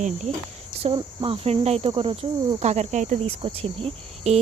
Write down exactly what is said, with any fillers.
అండి. సో మా ఫ్రెండ్ అయితే ఒకరోజు కాకరకాయ అయితే తీసుకొచ్చింది. ఏ